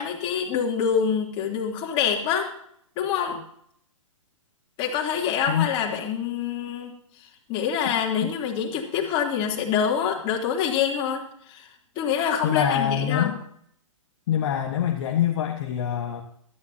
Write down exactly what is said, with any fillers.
mấy cái đường đường kiểu đường không đẹp á, đúng không? Bạn có thấy vậy không? Hay là bạn nghĩ là nếu như mà diễn trực tiếp hơn thì nó sẽ đỡ đỡ tốn thời gian hơn? Tôi nghĩ là không nhưng nên làm mà vậy đâu. nếu nhưng mà nếu mà dán như vậy thì ờ,